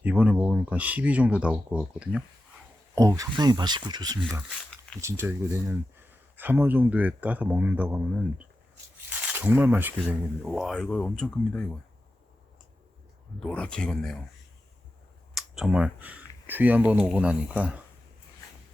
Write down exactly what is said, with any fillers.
이번에 먹으니까 십이 정도 나올 것 같거든요. 어 상당히 맛있고 좋습니다. 진짜 이거 내년 삼월 정도에 따서 먹는다고 하면은 정말 맛있게 생겼네요. 와 이거 엄청 큽니다. 이거 노랗게 익었네요. 정말 추위 한번 오고 나니까